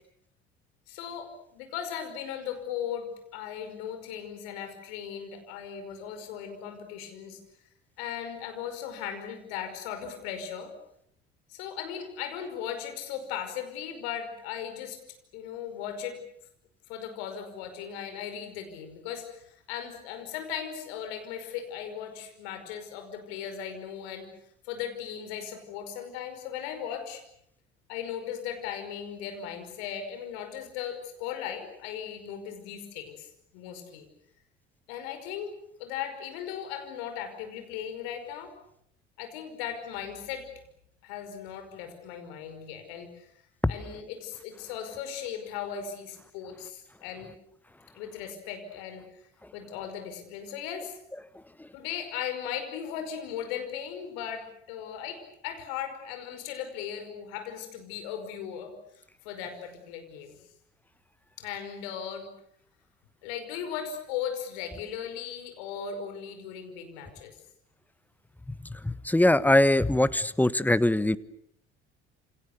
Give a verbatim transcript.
So, because I've been on the court, I know things and I've trained. I was also in competitions and I've also handled that sort of pressure. So, I mean, I don't watch it so passively, but I just, you know, watch it f- for the cause of watching and I read the game because I'm, I'm sometimes uh, like my fa- I watch matches of the players I know and for the teams I support sometimes. So when I watch, I notice the timing, their mindset. I mean, not just the score line. I notice these things mostly. And I think that even though I'm not actively playing right now, I think that mindset has not left my mind yet. And and it's it's also shaped how I see sports and with respect and with all the discipline. So yes, today I might be watching more than playing, but uh, I at heart I'm, I'm still a player who happens to be a viewer for that particular game. And uh, like, do you watch sports regularly or only during big matches? So yeah, I watch sports regularly.